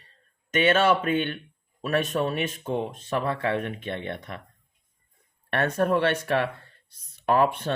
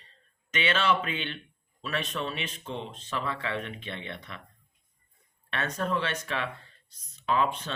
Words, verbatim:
तेरह अप्रैल उन्नीस सौ उन्नीस को सभा का आयोजन किया गया था। आंसर होगा इसका ऑप्शन